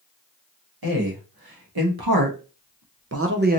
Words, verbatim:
A. In part, bodily